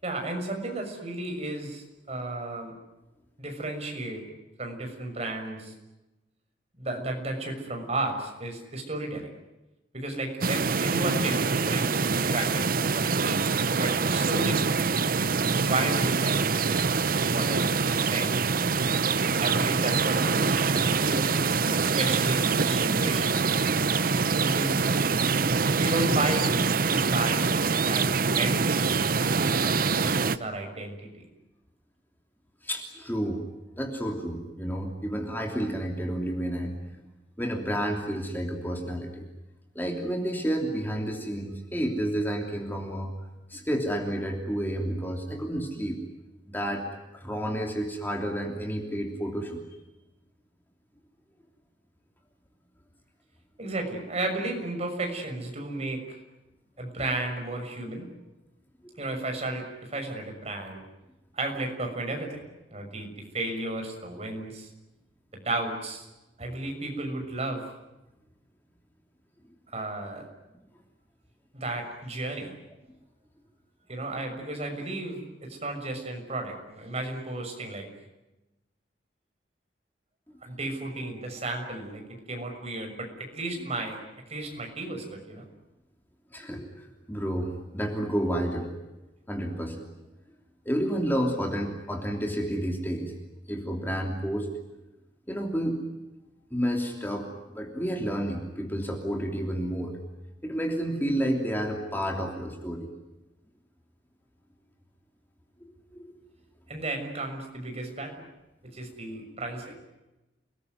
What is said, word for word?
Yeah, and something that's really is um, differentiate from different brands that, that that should from ours is the storytelling, because like ev- anyone can bring branding to a company, but the storytelling behind the brand is what I think. I believe that's what differentiates, especially in this generation, because we don't buy things, we buy things that enrich enrich our identity. True, that's so true. You know, even I feel connected only when I when a brand feels like a personality. Like when they share behind the scenes, hey, this design came from a sketch I made at two a m because I couldn't sleep. That rawness hits harder than any paid photo shoot. Exactly. I believe imperfections do make a brand more human. You know, if I started if I started a brand, I would like to document everything. You know, the the failures, the wins, the doubts. I believe people would love uh, that journey. You know, I because I believe it's not just in product. You know, imagine posting like on day fourteen, the sample, like it came out weird, but at least my at least my tea was good. You know. Bro, that would go viral. one hundred percent. Everyone loves authen- authenticity these days. If a brand post, you know, we messed up, but we are learning. People support it even more. It makes them feel like they are a part of your story. And then comes the biggest battle, which is the pricing.